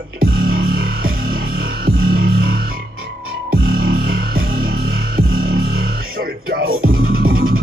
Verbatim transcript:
Shut it down.